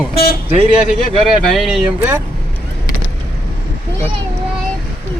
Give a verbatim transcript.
જઈ રહ્યા છે કે ઘરે ઢાઈણી એમ કે